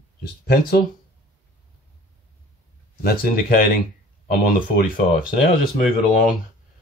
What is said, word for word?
just a pencil, and that's indicating I'm on the forty-five. So now I'll just move it along